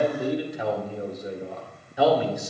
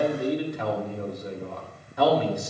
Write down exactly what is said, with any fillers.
Tell me to tell me, Jose God. Tell me.